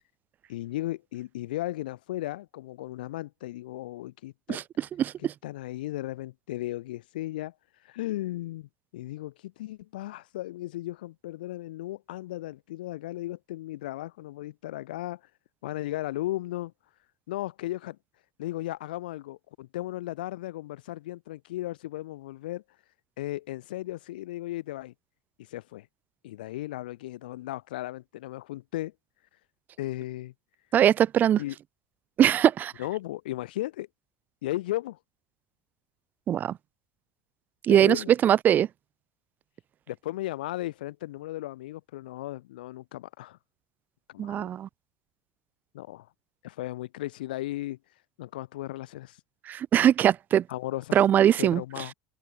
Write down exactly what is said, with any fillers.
Y llego y, y veo a alguien afuera, como con una manta, y digo, uy, ¿qué, ¿qué están ahí? De repente veo que es ella. Y digo, ¿qué te pasa? Y me dice, Johan, perdóname, no, ándate al tiro de acá. Le digo, este es mi trabajo, no podía estar acá, van a llegar alumnos. No, es que Johan, le digo, ya, hagamos algo, juntémonos en la tarde a conversar bien tranquilo, a ver si podemos volver. "Eh, ¿en serio? Sí, le digo yo, y te vas. Y se fue. Y de ahí la bloqueé de todos lados, claramente no me junté. Eh, Todavía está esperando. y no, pues, imagínate. Y ahí yo, pues. Wow. Y de ahí no Terrible. supiste más de ella. Después me llamaba de diferentes números de los amigos, pero no, no, nunca más. Nunca más. Wow. No, fue muy crazy. De ahí nunca más tuve relaciones Quedaste amorosas. Quedé traumadísimo. traumado.